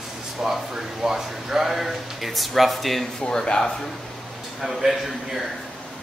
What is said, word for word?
The spot for your washer and dryer. It's roughed in for a bathroom. Have a bedroom here.